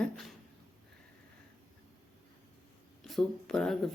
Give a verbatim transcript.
சூப்பராக இருக்குது.